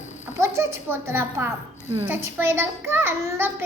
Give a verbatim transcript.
అప్పుడు చచ్చిపోతారు ఆ పాము. చచ్చిపోయాక అందరూ